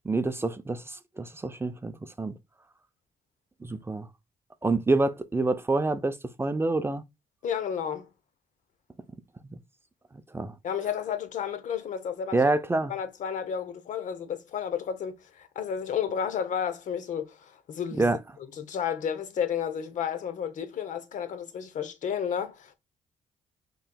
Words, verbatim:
Ne, das ist auf das ist das ist auf jeden Fall interessant. Super. Und ihr wart ihr wart vorher beste Freunde, oder? Ja, genau. Alter. Ja, mich hat das halt total mitgenommen. Ich komme jetzt auch selber Ja, ja, wir klar. waren halt zweieinhalb Jahre gute Freunde, also beste Freunde, aber trotzdem, als er sich umgebracht hat, war das für mich so so so Ja. total devastating. Also, ich war erst mal voll Depri und alles, keiner konnte das richtig verstehen, ne?